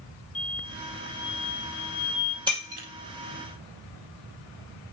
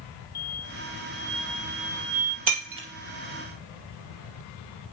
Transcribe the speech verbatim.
(no speech)